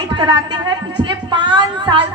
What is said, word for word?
कराते हैं पिछले पाँच साल